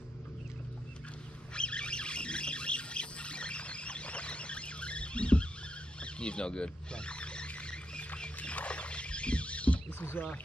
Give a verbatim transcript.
He's no good. Okay. This is uh